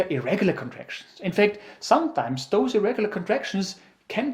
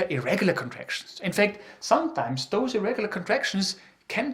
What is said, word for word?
irregular contractions. In fact, sometimes those irregular contractions can